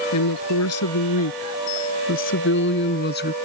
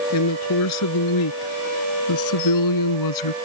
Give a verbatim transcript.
In the course of a week, the civilian was reported